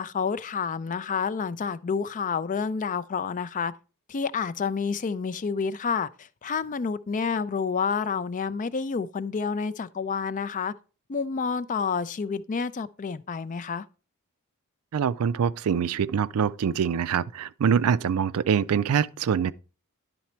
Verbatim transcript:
เขาถามนะคะหลังจากดูข่าวเรื่องดาวเคราะห์นะคะที่อาจจะมีสิ่งมีชีวิตค่ะถ้ามนุษย์เนี่ยรู้ว่าเราเนี่ยไม่ได้อยู่คนเดียวในจักรวาลนะคะมุมมองต่อชีวิตเนี่ยจะเปลี่ยนไปไหมคะถ้าเราค้นพบสิ่งมีชีวิตนอกโลกจริงๆนะครับมนุษย์อาจจะมองตัวเองเป็นแค่ส่วนหนึ่ง